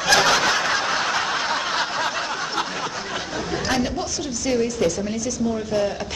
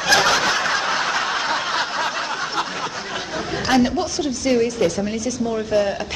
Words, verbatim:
And what sort of zoo is this? I mean, is this more of a, a